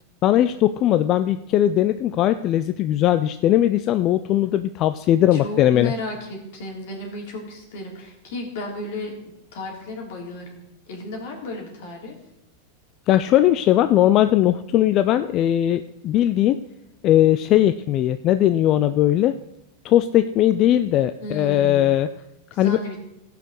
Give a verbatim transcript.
Bana hiç dokunmadı. Ben bir iki kere denedim. Gayet de lezzeti güzeldi. Hiç denemediysen nohutunlu da bir tavsiye ederim bak Çok denemeni. merak ettim. Denemeyi çok isterim. Ki ben böyle tariflere bayılırım. Elinde var mı böyle bir tarif? Ya şöyle bir şey var. Normalde nohutunuyla ben e, bildiğin e, şey ekmeği, ne deniyor ona böyle? Tost ekmeği değil de Hmm. e, hani Sandviç.